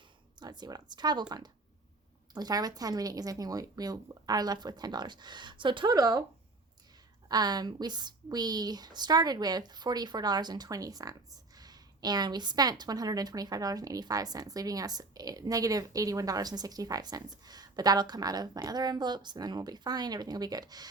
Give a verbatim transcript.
Let's see what else. Travel fund. We started with ten. We didn't use anything. We, we are left with ten dollars. So total, um, we we started with forty-four dollars and twenty cents. And we spent one hundred twenty-five dollars and eighty-five cents, leaving us negative eighty-one dollars and sixty-five cents. But that'll come out of my other envelopes, and then we'll be fine. Everything will be good.